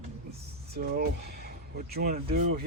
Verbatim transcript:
So what you want to do